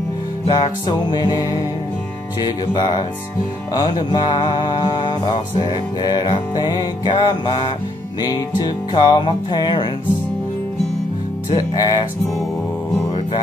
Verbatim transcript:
like so many gigabytes under my ball sack that I think I might need to call my parents to ask for